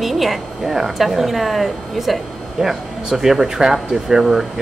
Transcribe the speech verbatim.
Convenient. Yeah. Definitely yeah. gonna use it. Yeah. So if you're ever trapped, if you're ever